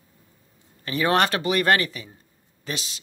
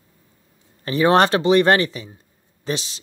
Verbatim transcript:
And you don't have to believe anything. This